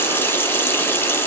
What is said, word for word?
(no speech)